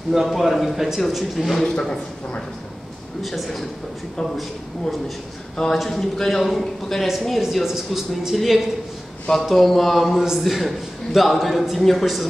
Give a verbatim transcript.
Напарник хотел чуть ли не... в таком формате. Ну, сейчас я все-таки чуть побольше, можно еще. А, чуть ли не покорял, покорять мир, сделать искусственный интеллект. Потом а, мы... Да, он говорил, мне хочется